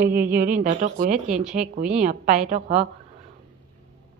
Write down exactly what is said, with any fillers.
nhiều nhiều linh đó cho cuối hết tiền chơi cuối nhiều bay đó khó